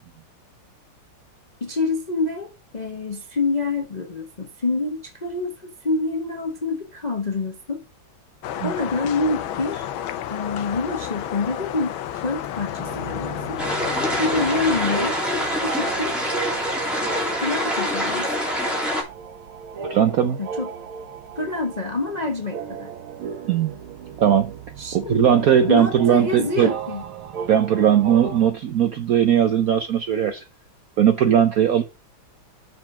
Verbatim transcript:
İçerisinde e, sünger görüyorsun. Süngeri çıkarıyorsun. Süngerin altını bir kaldırıyorsun. Orada minik bir e, yumur şeklinde bir kağıt parçası görüyorsun. Pırlanta mı? Çok pırlanta ama mercimek kadar. Hı, tamam. O pırlanta, ben pırlanta, ben pırlanta not, notu da ne yazdığını daha sonra söylersin. Ben o pırlantayı alıp